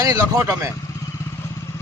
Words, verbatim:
લખો તમે.